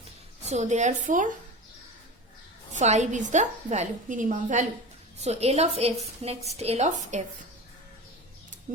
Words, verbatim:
So therefore five is the value, minimum value. So L of x, next L of f.